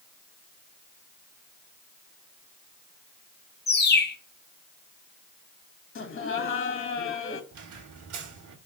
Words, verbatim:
(no speech)